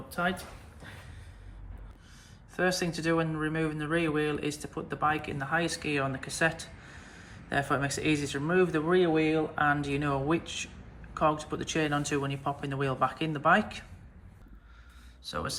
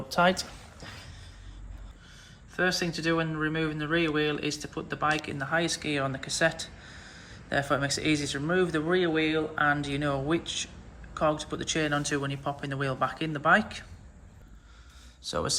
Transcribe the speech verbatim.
tight. First thing to do when removing the rear wheel is to put the bike in the highest gear on the cassette. Therefore it makes it easy to remove the rear wheel, and you know which cog to put the chain onto when you're popping the wheel back in the bike. So